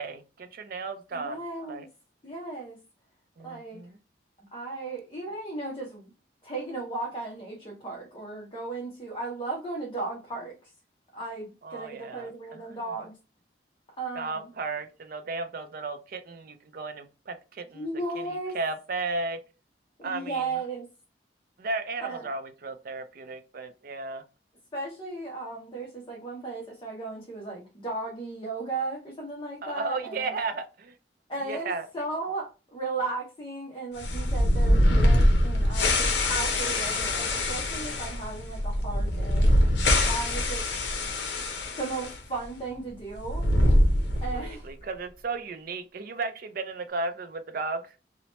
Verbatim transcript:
Hey, get your nails done, like Yes, yes. Like, Mhm. I even, you know, just taking a walk at a nature park or going to I love going to dog parks. I 'cause Oh, I get to play yeah. with random dogs. Dog Um parks, you know, they have those little kitten you can go in and pet the kittens, the kitty Yes. cafe. I mean, Yes. their animals are And always real therapeutic, but yeah. Especially, um, there's this, like, one place I started going to, it was, like, doggy yoga or something like Oh, that, and yeah. and it was Yeah. so relaxing and, like you said, therapeutic, and I just absolutely love it, like, especially if I'm having, like, a hard day. That is just the most fun thing to do, and Completely, 'cause it's so unique. You've actually been in the classes with the dogs?